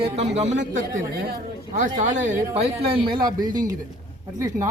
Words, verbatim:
ತಮ್ಮ ಗಮನಕ್ಕೆ ತರ್ತೀನಿ, ಆ ಶಾಲೆ ಪೈಪ್ ಲೈನ್ ಮೇಲೆ ಆ ಬಿಲ್ಡಿಂಗ್ ಇದೆ. ಅಟ್ಲೀಸ್ಟ್